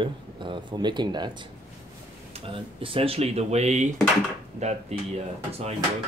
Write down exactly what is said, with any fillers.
uh, for making that. Uh, essentially, the way that the uh, design works